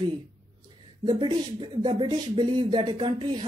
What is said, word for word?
The British, the British believed that a country